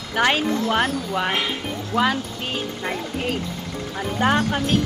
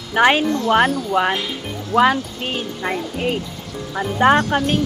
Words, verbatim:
nine one one, one three nine eight. Handa kaming